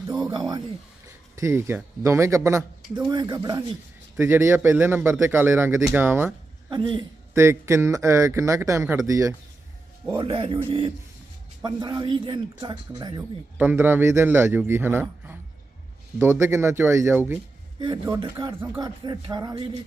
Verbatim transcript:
ਦੋ ਗਾਵਾਂ ਜੀ। ਠੀਕ ਹੈ, ਦੋਵੇਂ ਗੱਬਣਾ? ਦੋਵੇਂ ਗੱਬਣਾ ਜੀ। ਤੇ ਜਿਹੜੀ ਆ ਪਹਿਲੇ ਨੰਬਰ ਤੇ ਕਾਲੇ ਰੰਗ ਦੀ ਗਾਂ ਵਾ, ਹਾਂਜੀ, ਤੇ ਕਿੰਨਾ ਕਿੰਨਾ ਕੁ ਟਾਈਮ ਖੜਦੀ ਹੈ? ਉਹ ਲੈ ਜੂ ਜੀ ਪੰਦਰਾਂ ਵੀਹ ਦਿਨ ਤੱਕ ਲੈ ਜੂਗੀ। ਪੰਦਰਾਂ ਵੀਹ ਦਿਨ ਲੈ ਜੂਗੀ ਹੈ ਨਾ। ਦੁੱਧ ਕਿੰਨਾ ਚਵਾਈ ਜਾਊਗੀ? ਇਹ ਦੁੱਧ ਘੱਟ ਤੋਂ ਘੱਟ ਅਠਾਰਾਂ ਵੀਹ ਲੀਟਰ